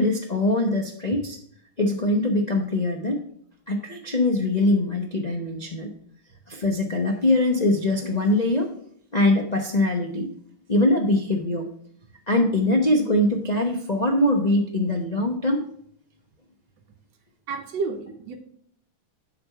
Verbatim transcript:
List all the sprites, it's going to become clear that attraction is really multidimensional. Physical appearance is just one layer, and personality, even a behavior, and energy is going to carry far more weight in the long term. Absolutely. You